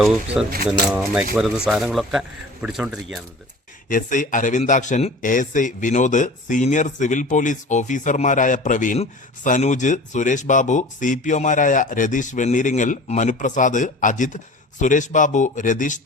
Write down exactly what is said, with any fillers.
Gloves പിന്നെ മയക്കുമരുന്ന് സാധനങ്ങളൊക്കെ പിടിച്ചുകൊണ്ടിരിക്കുകയാണിത്. S I Aravindakshan, A S I Vinod, senior civil police ഓഫീസർമാരായ പ്രവീൺ, സനൂജ്, സുരേഷ് ബാബു, സി പി ഒമാരായ രതീഷ് വെണ്ണീരിങ്ങൽ, മനുപ്രസാദ്, അജിത്, സുരേഷ് ബാബു, രതീഷ്